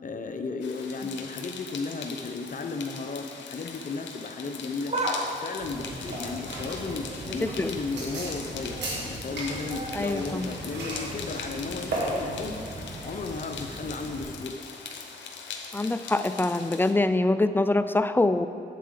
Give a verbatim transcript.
آآ ي ي يعني الحاجات دي كلّها بت بيتعلّم مهارات، الحاجات دي كلّها بتبقى حاجات جميلة فعلًا بت يعني التوازن الصحّي بتفرق. بين النمو والخوف، التوازن ده لازم يبقى أيوه موجود، فاهمة. لإن اللي بيقدر على إن هو يوصل للحلم عمره ما هيعرف يتخلّى عنه بسهولة. عندك حق فعلًا، بجد يعني وجهة نظرك صح و